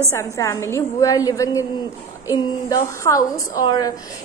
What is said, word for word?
Some family who are living in in the house or